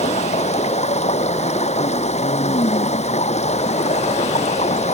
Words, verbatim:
(no speech)